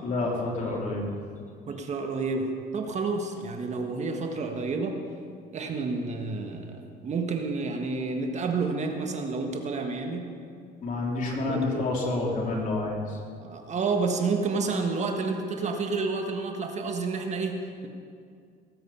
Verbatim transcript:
لا، فترة قريبة. فترة قريبة، طب خلاص يعني لو هي فترة قريبة احنا ن- ممكن يعني نتقابلوا هناك مثلا لو انت طالع ميامي. ما عنديش مانع نطلعوا سوا كمان لو عايز. اه بس ممكن مثلا الوقت اللي انت تطلع فيه غير الوقت اللي انا اطلع فيه، قصدي ان احنا ايه